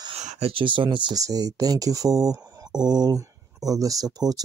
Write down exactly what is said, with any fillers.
I just wanted to say thank you for all all the support